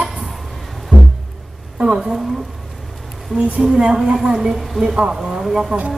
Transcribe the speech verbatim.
แต่หม่อมฉันมีชื่อแล้วพระยาค่ะนึกนึกออกแล้วพระยาค่ะ